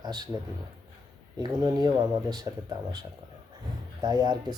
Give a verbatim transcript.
আসলে দিব, এগুলো নিয়েও আমাদের সাথে তামাশা করে। তাই আর কিছু